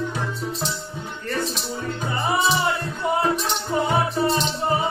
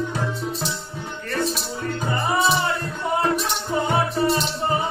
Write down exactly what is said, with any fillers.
কেশ বলি তার কট কট